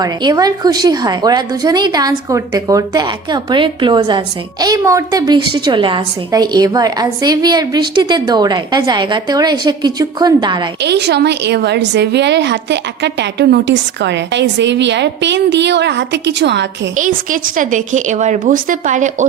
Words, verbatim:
করে। এবার খুশি হয়, ওরা দুজনেই ডান্স করতে করতে একে অপরের ক্লোজ আসে। এই মুহূর্তে বৃষ্টি চলে আসে, তাই এভার আর জেভিয়ার বৃষ্টিতে দৌড়ায়। তাই জায়গাতে ওরা এসে কিছুক্ষণ দাঁড়ায়। এই সময় এভার জেভিয়ারের হাতে একটা ট্যাটু নোটিস করে, তাই জেভিয়ার পেন দিয়ে ওর হাতে কিছু আঁকে। এই স্কেচটা দেখে এভার বুঝতে পারে ও